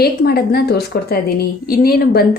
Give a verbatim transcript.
Cake ಮಾಡೋದನ್ನ ತೋರಿಸ್ಕೊಡ್ತಾ ಇದ್ದೀನಿ. ಇನ್ನೇನು ಬಂತು